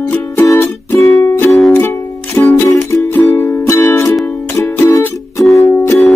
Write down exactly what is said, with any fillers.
(no speech)